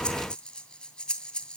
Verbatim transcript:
(no speech)